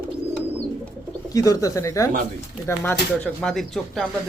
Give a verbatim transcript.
কি ধরতেছেন এটা? মাদি। এটা মাদি দর্শক, মাদির চোখটা আমরা